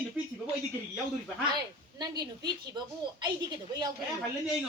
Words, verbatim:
nupi thiba bo ai di keri yauduri ba ha nangi nupi thiba bo ai di ke da bo yauduri